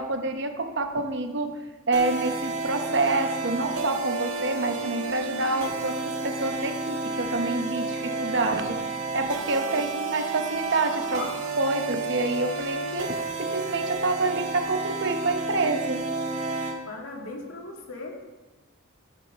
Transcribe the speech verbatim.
poderia contar comigo é, nesse processo, não só com você, mas também para ajudar outras pessoas da equipe, que eu também vi dificuldade. É porque eu tenho mais facilidade para outras coisas, e aí eu falei que simplesmente eu estava ali para contribuir com a empresa. Parabéns para você.